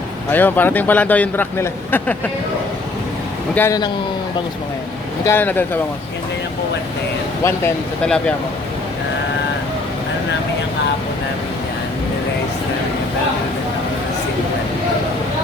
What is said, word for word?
Ayun, parating pa lang daw yung truck nila. Magkano ng bangus mo ngayon? Magkano na doon sa bangus? Ganyan po, one ten. one ten sa tilapia mo? Uh, ano namin yung kahapon namin yan. Niregister namin.